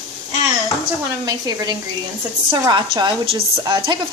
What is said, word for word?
And one of my favorite ingredients, it's sriracha, which is a type of